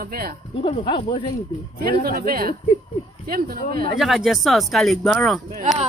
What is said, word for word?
Nǹkan tó ká bó ṣe yìí pé. Fíìmù tó lọ bẹ́ẹ̀. Fíìmù tó lọ bẹ́ẹ̀. Ẹ jẹ́ ká jẹ sauce ká lè gbọ́ràn.